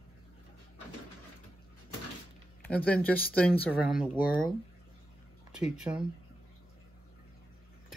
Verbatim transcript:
And then just things around the world. Teach them.